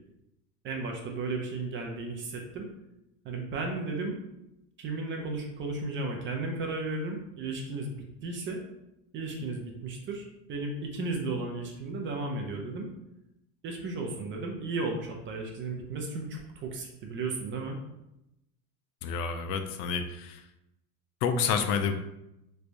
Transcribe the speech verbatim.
En başta böyle bir şeyin geldiğini hissettim. Hani ben dedim kiminle konuşup konuşmayacağıma kendim karar veririm. İlişkiniz bittiyse ilişkiniz bitmiştir. Benim ikinizle olan ilişkimde devam ediyor dedim. Geçmiş olsun dedim. İyi olmuş hatta ilişkinin bitmesi çünkü çok toksikti biliyorsun değil mi? Ya evet hani çok saçmaydı.